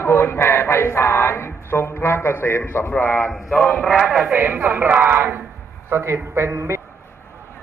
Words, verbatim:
บูรณ์แผ่ไพศาลทรงพระเกษมสำราญทรงพระเกษมสำราญสถิตเป็นมิตร